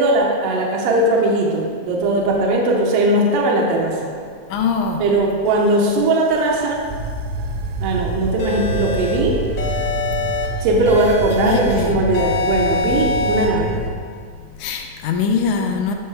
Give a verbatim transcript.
A la, a la casa de otro amiguito, de otro departamento, entonces él no estaba en la terraza. Oh. Pero cuando subo a la terraza, ah, no, no te imaginas lo que vi, siempre lo voy a recordar y no se me olvida. Bueno, vi una nave. Amiga, no